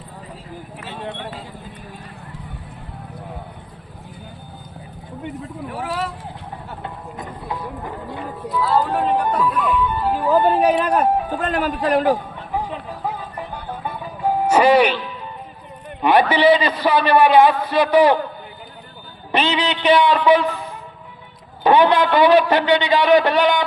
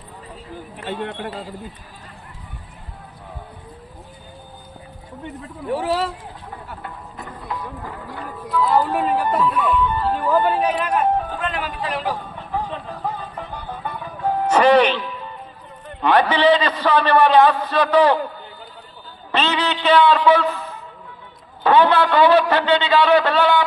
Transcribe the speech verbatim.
Opening అయినాక శుక్రన్న పంపించాలి ఉండు. శ్రీ మద్దిలేని స్వామి వారి ఆశీస్సులతో బీవీకేఆర్ బుల్స్ భూమా గోవర్ధన్ రెడ్డి గారు పిల్లల